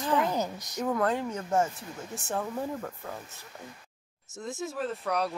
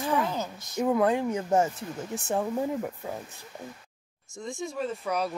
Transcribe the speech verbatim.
Strange. It reminded me of that too, like a salamander, but frogs. So this is where the frog